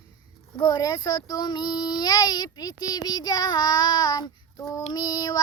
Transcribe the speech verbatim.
গড়েছ তুমি এই পৃথিবী জাহান, তুমি